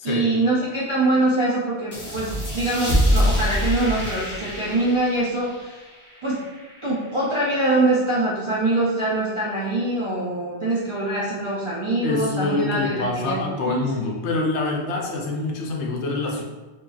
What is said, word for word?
Sí, Y no sé qué tan bueno sea eso porque, pues, digamos, no, ojalá que no, no, pero si se termina y eso, pues tu otra vida, ¿dónde está? O sea, tus amigos ya no están ahí o tienes que volver a hacer nuevos es amigos, a una lo edad que le en la que ya pasa a no todo el mundo, conoces. pero la verdad se hacen muchos amigos de relación